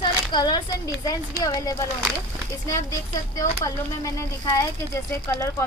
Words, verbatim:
सारे colours and design भी available होंगे। इसमें आप देख सकते हो पल्लू में मैंने दिखाया है कि जैसे कलर